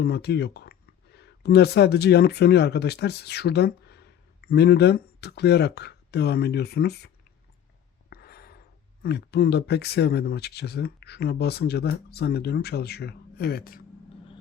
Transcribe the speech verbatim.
otomatiği yok. Bunlar sadece yanıp sönüyor arkadaşlar. Siz şuradan menüden tıklayarak devam ediyorsunuz. Evet, bunu da pek sevmedim açıkçası. Şuna basınca da zannediyorum çalışıyor. Evet.